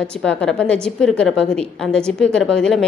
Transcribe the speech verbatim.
வச்சு பார்க்குறப்ப இந்த ஜிப்பு இருக்கிற பகுதி, அந்த ஜிப்பு இருக்கிற பகுதியில்